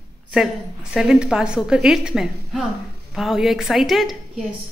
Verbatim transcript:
Seventh पास होकर eighth में? हाँ. Wow, you're excited? Yes.